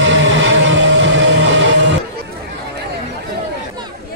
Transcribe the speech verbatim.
(no speech)